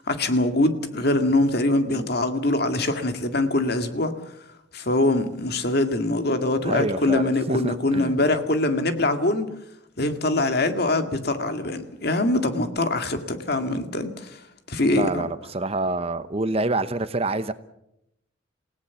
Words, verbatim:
عادش موجود، غير انهم تقريبا بيتعاقدوا له على شحنة لبان كل اسبوع. فهو مستغل الموضوع دوت، وقاعد ايوه كل ما فعلا. ن- كنا كنا امبارح كل ما نبلع جون تلاقيه مطلع العلبة وقاعد بيطرقع لبان. يا عم طب ما تطرقع خيبتك يا عم، انت انت في ايه لا يا لا لا عم؟ بصراحة، واللعيبة على فكرة الفرقة عايزة